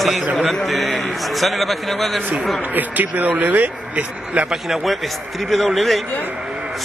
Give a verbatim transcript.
Sí, durante, ¿sale la página web del sí, es doble u doble u doble u, es, la página web es doble u doble u doble u